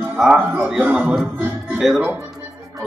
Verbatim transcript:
a María Manuel Pedro